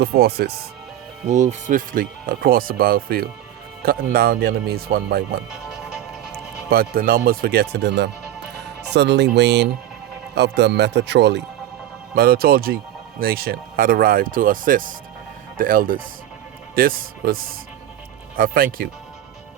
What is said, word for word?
The forces moved swiftly across the battlefield, cutting down the enemies one by one. But the numbers were getting in them. Suddenly, Wayne of the Metatroli, Metatrolgi nation had arrived to assist the elders. This was a thank you